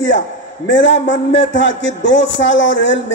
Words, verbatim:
मेरा मन में था कि दो साल और रेल